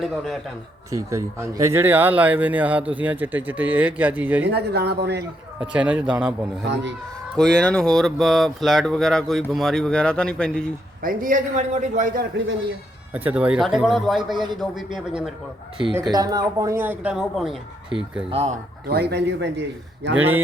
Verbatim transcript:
ਠੀਕ ਹੈ ਜੀ। ਇਹ ਜਿਹੜੇ ਆਹ ਲਾਏ ਹੋਏ ਨੇ ਆਹ ਤੁਸੀਂ ਆ ਚਿੱਟੇ ਚਿੱਟੇ ਇਹ ਕੀ ਚੀਜ਼ ਹੈ ਜੀ? ਇਹਨਾਂ 'ਚ ਦਾਣਾ ਪਾਉਂਦੇ ਆ ਜੀ। ਅੱਛਾ, ਇਹਨਾਂ 'ਚ ਦਾਣਾ ਪਾਉਂਦੇ ਹਾਂ ਜੀ। ਕੋਈ ਇਹਨਾਂ ਨੂੰ ਹੋਰ ਫਲੈਟ ਵਗੈਰਾ ਕੋਈ ਬਿਮਾਰੀ ਵਗੈਰਾ ਤਾਂ ਨਹੀਂ ਪੈਂਦੀ ਜੀ? ਪੈਂਦੀ ਹੈ ਜੀ, ਮਾੜੀ ਮੋਟੀ ਦਵਾਈ ਤਾਂ ਰੱਖਣੀ ਪੈਂਦੀ ਹੈ। ਅੱਛਾ, ਦਵਾਈ ਰੱਖਣੀ ਸਾਡੇ ਕੋਲ ਦਵਾਈ ਪਈ ਹੈ ਜੀ, ਦੋ ਪੀਪੀਆਂ ਪਈਆਂ ਮੇਰੇ ਕੋਲ। ਠੀਕ ਹੈ, ਇੱਕ ਟਾਈਮ ਉਹ ਪਾਉਣੀ ਆ, ਇੱਕ ਟਾਈਮ ਉਹ ਪਾਉਣੀ ਆ। ਠੀਕ ਹੈ ਜੀ। ਹਾਂ, ਦਵਾਈ ਪੈਂਦੀ ਉਹ ਪੈਂਦੀ ਹੈ ਜੀ।